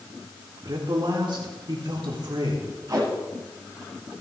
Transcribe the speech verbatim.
But at the last he felt afraid.